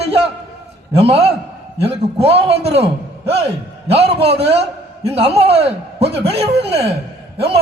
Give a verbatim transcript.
ஐயா ஏம்மா எனக்கு கோவம் வந்துடும். ஏய் யாரு போகுது இந்த அம்மாவை கொஞ்சம் வெளியே விடுங்க. ஏம்மா